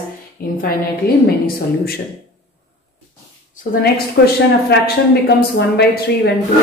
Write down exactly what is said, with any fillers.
infinitely many solutions. So the next question, a fraction becomes one by three when two